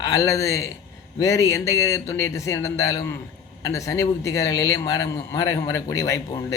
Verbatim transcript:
அல்லது வேறு எந்த கிரகத்துடைய திசை நடந்தாலும் அந்த சனி புக்திகாரர்களிலே மாரம் மாரகம் வரக்கூடிய வாய்ப்பு உண்டு.